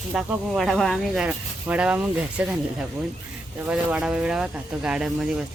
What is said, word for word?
दाखवा आपण वडापाव आम्ही घर वडापाव मग घरच्याच आणलेला आपण तर बघा वडापाव बिडावा खातो गाड्यांमध्ये बस